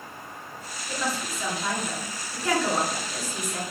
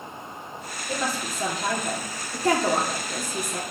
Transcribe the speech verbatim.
It must be some time, though. We can't go on like this, he said.